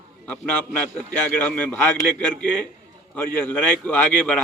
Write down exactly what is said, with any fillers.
अपना अपना सत्याग्रह में भाग लेकर के और यह लड़ाई को आगे बढ़ा